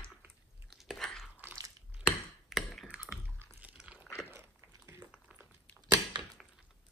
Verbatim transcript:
(no speech)